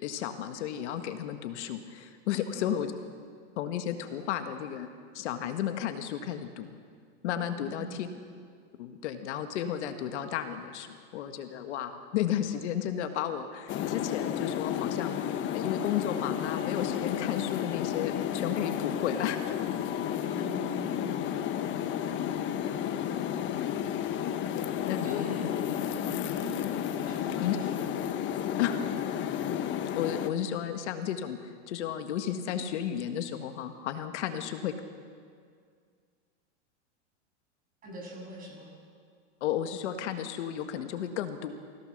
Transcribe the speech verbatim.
小嘛，所以也要给他们读书。我就所以我就从那些图画的这个小孩子们看的书开始读，慢慢读到听，对，然后最后再读到大人的书。我觉得哇，那段时间真的把我之前就说好像因为工作忙啊，没有时间看书的那些全给补回来。那你，我我是说像这种，就说尤其是在学语言的时候哈，好像看的书会，看的书会什么？我我是说看的书有可能就会更多。